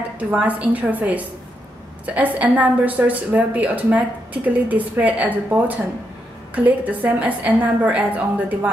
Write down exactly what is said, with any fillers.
device interface. The S N number search will be automatically displayed at the bottom. Click the same S N number as on the device.